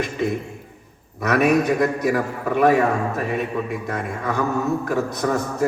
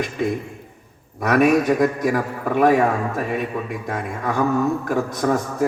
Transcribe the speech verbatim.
ಸೃಷ್ಟಿ, ನಾನೇ ಜಗತ್ತಿನ ಪ್ರಲಯ ಅಂತ ಹೇಳಿಕೊಂಡಿದ್ದಾನೆ. ಅಹಂ ಕೃತ್ಸ್ನಸ್ತೆ